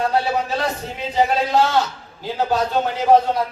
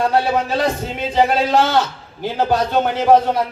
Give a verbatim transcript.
ನನ್ನಲ್ಲಿ ಬಂದಿಲ್ಲ, ಸೀಮೆ ಜಗಳಿಲ್ಲ, ನಿನ್ನ ಬಾಜು ಮನಿ ಬಾಜು